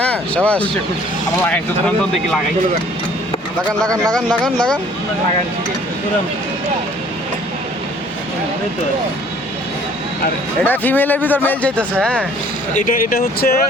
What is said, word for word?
হ্যাঁ শাবাশ আমার লাগাই তো তখন তো দেখি লাগাই লাগান লাগান লাগান লাগান লাগান লাগান এটা ফিমেলের ভিতর মেল যাইতেছে হ্যাঁ এটা এটা হচ্ছে